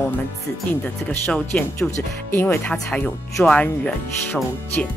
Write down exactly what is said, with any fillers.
我们指定的这个收件住址，因为它才有专人收件。